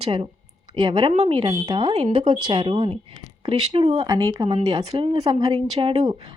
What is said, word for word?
వచ్చారు. ఎవరమ్మ మీరంతా, ఎందుకు వచ్చారు అని. కృష్ణుడు అనేక మంది అసురులను సంహరించాడు,